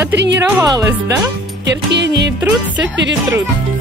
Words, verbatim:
Тренировалась, да? Терпение и труд все перетрут.